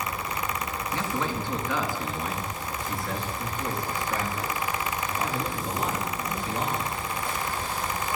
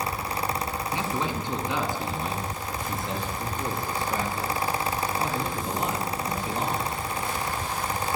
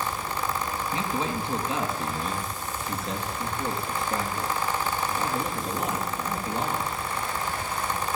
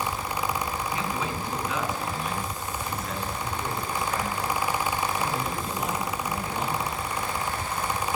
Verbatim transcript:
You have to wait until it does, you know, she said, before it's distracted. Oh, look, there's a lot. There's a lot.